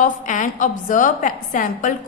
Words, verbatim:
of an observed sample